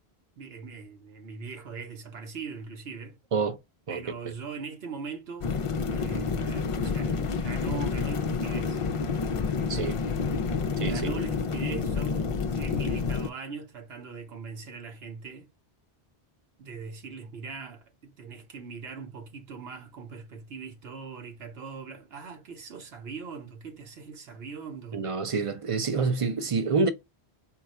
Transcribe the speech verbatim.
Mi, eh, mi- mi viejo es desaparecido inclusive, Oh, oh, qué pero pena. yo en este momento, eh, o sea, ganó, ganó la estupidez. Sí, sí, Ganó sí. la estupidez. Yo he militado años tratando de convencer a la gente, de decirles, mirá, tenés que mirar un poquito más con perspectiva histórica, todo, bla. Ah, ¿qué sos sabiondo? ¿Qué te haces el sabiondo? No, si, la- eh, si, o sea, si, si un, de-